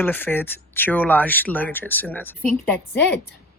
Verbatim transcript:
fit two large luggages in it. I think that's it.